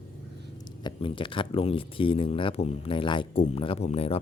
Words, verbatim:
แอดมินจะคัดลงอีกทีหนึ่งนะครับผมในไลน์กลุ่มนะครับผมในรอบ